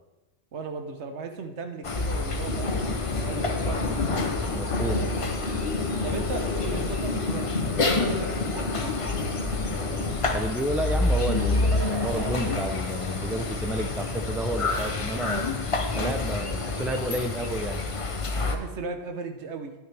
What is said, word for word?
وانا برضه بصراحه بحسه متملك كده والنظام. مظبوط. طب انت طب بيقول لا يا عم، هو هو الجون بتاع بجوده الزمالك بتاع الشوط ده هو اللي بتاعت ان انا لاعب لاعب قليل قوي يعني. بحس لاعب افريج قوي.